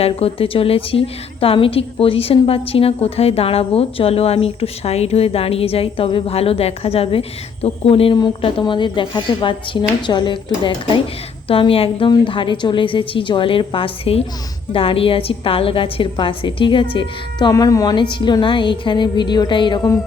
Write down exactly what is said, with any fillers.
Share করতে চলেছি। তো আমি ঠিক পজিশন পাচ্ছি না কোথায় দাঁড়াবো, চলো আমি একটু সাইড হয়ে দাঁড়িয়ে যাই, তবে ভালো দেখা যাবে। তো কোণের মুখটা তোমাদের দেখাতে পাচ্ছি না, চলো একটু দেখাই। তো আমি একদম ধারে চলে এসেছি, জলের পাশেই দাঁড়িয়ে আছি, তাল গাছের পাশে, ঠিক আছে। তো আমার মনে ছিল না এইখানে ভিডিওটা এরকম